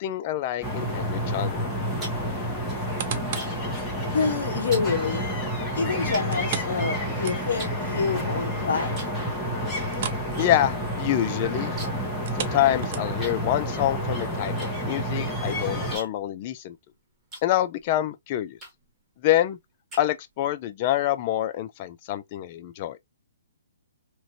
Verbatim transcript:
something I like in every genre. Do you really? Even genres uh, you think you like? Yeah, usually. Sometimes I'll hear one song from a type of music I don't normally listen to, and I'll become curious. Then I'll explore the genre more and find something I enjoy.